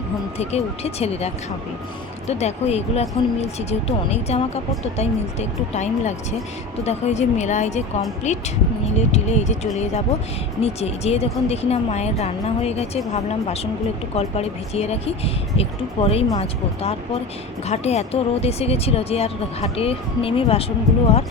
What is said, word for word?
ঘুম থেকে উঠে ছেলেরা খাবে। তো দেখো এগুলো এখন মিলছি, যেহেতু অনেক জামা কাপড় তো তাই মিলতে একটু টাইম লাগছে। তো দেখো এই যে মেলা এই যে কমপ্লিট, মিলে টিলে এই যে চলে যাব নিচে। যেয়ে যখন দেখি না মায়ের রান্না হয়ে গেছে, ভাবলাম বাসনগুলো একটু কলপাড়ে ভিজিয়ে রাখি, একটু পরেই মাজবো। তারপর ঘাটে এত রোদ এসে গেছিলো যে আর ঘাটে নেমে বাসনগুলো আর